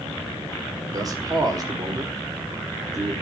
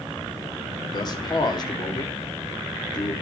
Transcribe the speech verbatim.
Thus paused a moment, drew